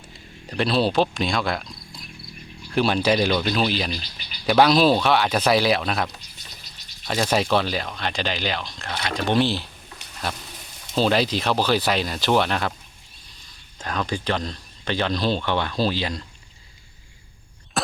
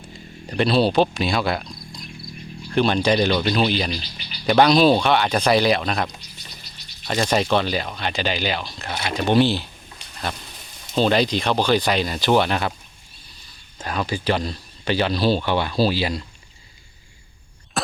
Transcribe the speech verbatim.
แต่เป็นหูปุ๊บนี่เขาก็คือมันใจได้โหลดเป็นหูเอียนแต่บางหูเขาอาจจะใส่แล้วนะครับเขาจะใส่ก่อนแล้วอาจจะได้แล้วอาจจะบ่มีครับหูได้ที่เขาบ่เคยใส่เนี่ยชั่วนะครับแต่เขาไปย่อนไปย่อนหูเขาว่าหูเอียน